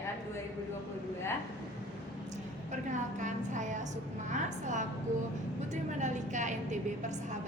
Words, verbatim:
dua ribu dua puluh dua. Perkenalkan, saya Sukma selaku Putri Mandalika N T B Persahabatan.